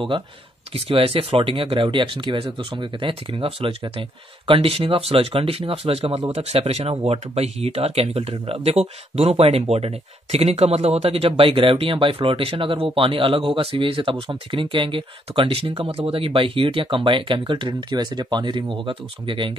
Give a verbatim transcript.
होगा किसकी वजह से, फ्लोटिंग या ग्रेविटी एक्शन की वजह से, तो उसको हम क्या कहते हैं, थिकनिंग ऑफ स्लज कहते हैं। Conditioning of sludge, conditioning of sludge का मतलब होता है separation of water by heat और केमिकल ट्रीटमेंट। अब देखो दोनों पॉइंट इंपॉर्टेंट है। थिकनिंग का मतलब होता है कि जब बाय ग्रेविटी या बाय फ्लोटेशन अगर वो पानी अलग होगा सीवेज से तब उसको हम थिकनिंग कहेंगे। तो कंडीशनिंग का मतलब होता है कि बाय हीट या कंबाइन केमिकल ट्रीटमेंट की वजह से जब पानी रिमूव होगा तो उसको हम क्या कहेंगे,